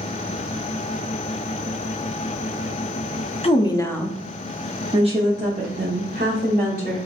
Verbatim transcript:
Tell me now. And she looked up at him, half in banter,